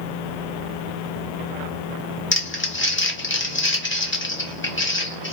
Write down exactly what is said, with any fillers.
(no speech)